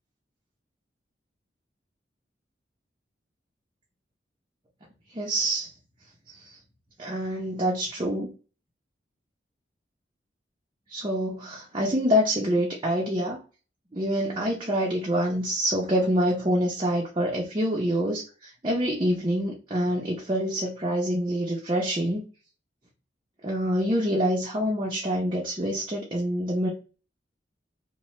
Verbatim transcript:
Yes, and that's true. So I think that's a great idea. Even I tried it once, so kept my phone aside for a few years every evening, and it felt surprisingly refreshing. Uh, you realize how much time gets wasted in the